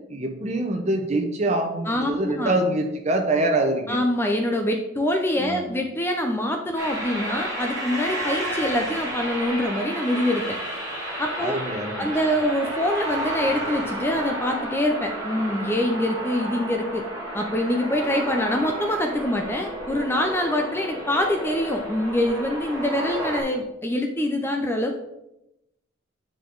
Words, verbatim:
எப்படியும் வந்து ஜெயிச்சே ஆகணும்ன்றது ஆமா. ரெண்டாவது முயற்சிக்காக தயாராகுறீங்க. ஆமா. என்னோட வெட் தோல்விய ம். வெற்றியா நான் மாத்தணும் அப்டின்னா, அதுக்கு முன்னாடி பயிற்சி எல்லாத்தையும் நான் பண்ணணுன்ற மாரி நான் முடிவெடுத்தேன். அப்போ அருமை, அருமை. அந்த ஒரு ஃபோன்ல வந்து நான் எடுத்து வச்சுட்டு அத பார்த்துட்டே இருப்பேன். ம் ஏ இங்க இருக்கு, இது இங்க இருக்கு. அப்ப இன்னைக்கு போய் ட்ரை பண்ணலாம். நான் மொத்தமா கத்துக்க மாட்டேன். ஒரு நாலு, நாலு வாரத்துல எனக்கு பாதி தெரியும். இங்க இது வந்து இந்த விரல்கள எழுத்து இதுதான்ற அளவுக்கு